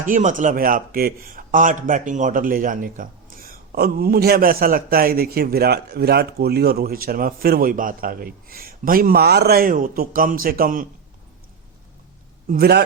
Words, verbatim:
ही मतलब है आपके आठ बैटिंग ऑर्डर ले जाने का। और मुझे अब ऐसा लगता है, देखिए विराट विराट कोहली और रोहित शर्मा फिर वही बात आ गई, भाई मार रहे हो तो कम से कम विराट